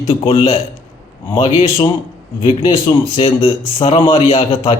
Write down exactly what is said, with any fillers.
வைத்து கொள்ள மகேஷும் விக்னேஷும் சேர்ந்து சரமாரியாக தாக்கி